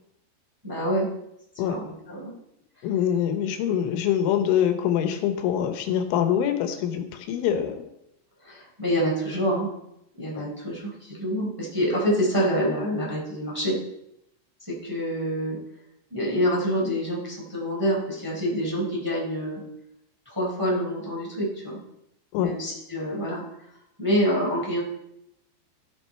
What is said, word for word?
Bah, ouais, c'est sûr Ouais. que Mais mais je me je me demande, heu, comment ils font pour, heu, finir par louer parce que vu le prix, heu Mais il y en a toujours, hein. Il y en a toujours qui louent. Parce qu'en fait, c'est ça la la la réalité du marché. C'est qu'il y a il y aura toujours des gens qui sont demandeurs parce qu'il y a aussi des gens qui gagnent, heu, trois fois le montant du truc, tu vois? Ouais. Même si, heu, voilà. Mais, heu, en gagnant